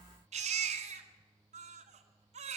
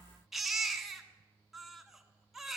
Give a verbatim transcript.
(no speech)